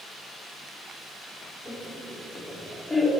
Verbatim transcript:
(no speech)